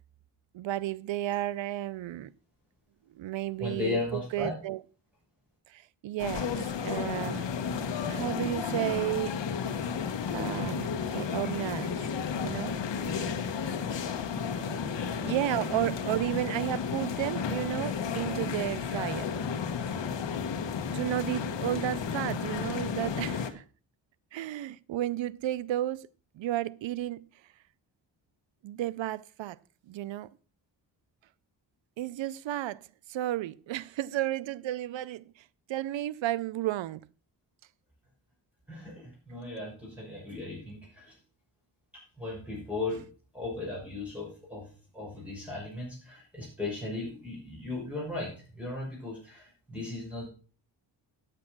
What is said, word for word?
But if they are um, When they maybe are not cooked, fried? uh, yes, um, how do you say uh, horneados? No, yeah, or or even I have put them, you know, into the fryer to not eat all that fat. You know, is that when you take those, you are eating the bad fat. You know, it's just fat. Sorry, sorry to tell you, but it, tell me if I'm wrong. No, yeah, I totally agree. I think when people over abuse of, of, of these aliments, especially you you are right. You are right because this is not